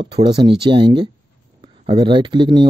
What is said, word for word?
अब थोड़ा सा नीचे आएंगे, अगर राइट क्लिक नहीं